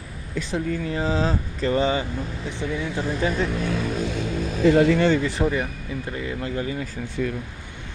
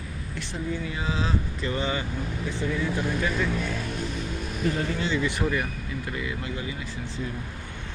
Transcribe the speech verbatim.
Esta línea que va, ¿no? Esta línea intermitente es la línea divisoria entre Magdalena y San Isidro.